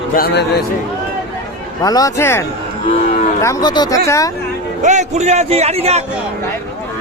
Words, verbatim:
ভালো আছেন? দাম কত চাচা?